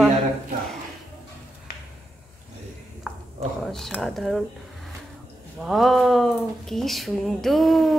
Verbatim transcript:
অসাধারণ, ওয়াও কি সুন্দর।